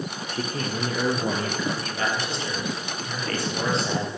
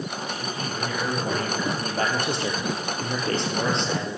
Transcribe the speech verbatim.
Kiki moved her body and her back her sister, and her face more sad